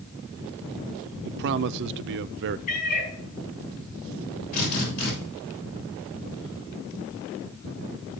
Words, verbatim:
It promises to be a very